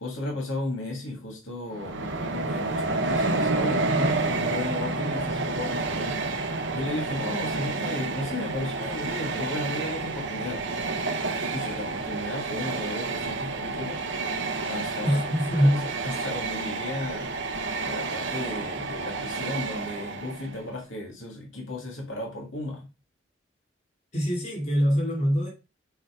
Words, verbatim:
Justo había pasado un mes y justo mi primo me mostró noticias y me había llamado que necesitaba un apoyo. Yo le dije, no, sí, eh, no sé, me pareció una buena idea, pero bueno, voy a dar otra oportunidad. Y si la oportunidad fue una de revisar mi currículum hasta, hasta donde llegué a, a la parte de, de la prisión, donde Luffy, ¿te acuerdas que sus equipos se separaron por Kuma? Sí, sí, sí, que los, los mandó.